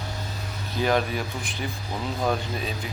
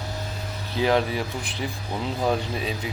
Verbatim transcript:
Diğer yapılış lif, onun haricinde enfeksiyon